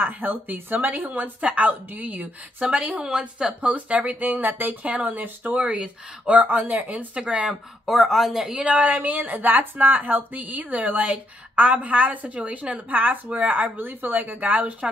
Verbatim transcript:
not healthy. Somebody who wants to outdo you. Somebody who wants to post everything that they can on their stories or on their Instagram or on their, you know what I mean? That's not healthy either. Like, I've had a situation in the past where I really feel like a guy was trying